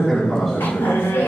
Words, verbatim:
Gracias.